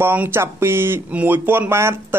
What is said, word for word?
ปองจับปีมวยป้อนบาท